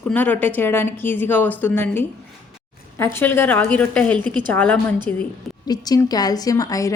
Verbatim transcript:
కున్న రొట్టె చేయడానికి ఈజీగా వస్తుందండి. యాక్చువల్గా రాగి రొట్టె హెల్త్కి చాలా మంచిది. Rich in calcium, iron.